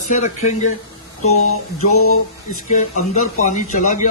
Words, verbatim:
से रखेंगे तो जो इसके अंदर पानी चला गया